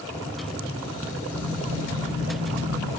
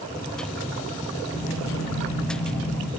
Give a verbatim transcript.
(no speech)